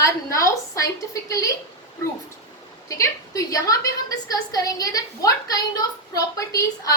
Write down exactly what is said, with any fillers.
are now scientifically proved. ठीक है, तो यहाँ पे हम डिस्कस करेंगे that what kind of properties are